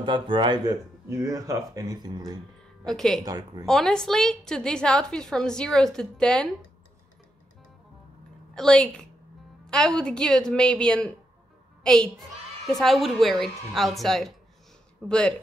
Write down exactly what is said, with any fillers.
That bright that you didn't have anything green. Okay. Dark green. Honestly, to these outfits from zero to ten, like, I would give it maybe an eight, because I would wear it outside. But